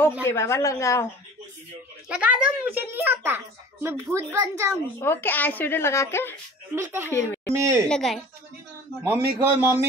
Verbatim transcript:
Okay बाबा लगाओ। लगा दो, मुझे नहीं आता, मैं भूत बन जाऊंगी। ओके आई शेडो लगा के मिलते हैं। लगाए मम्मी को मम्मी